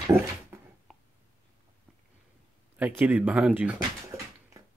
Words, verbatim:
That kitty's behind you.